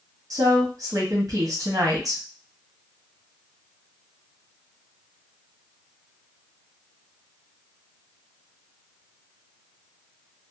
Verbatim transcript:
So sleep in peace tonight.